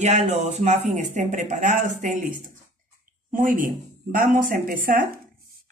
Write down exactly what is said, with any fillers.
ya los muffins estén preparados, estén listos. Muy bien, vamos a empezar